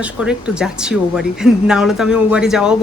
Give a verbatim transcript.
করে একটু যাচ্ছি ও বাড়ি, না হলে তো আমি ও বাড়ি যাওয়াও